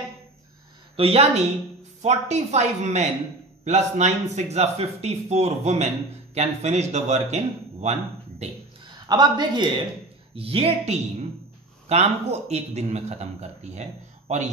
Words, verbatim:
तो यानी forty-five men plus nine six are fifty-four women can finish the work in one day. अब आप देखिए, ये टीम काम को एक दिन में खत्म करती है और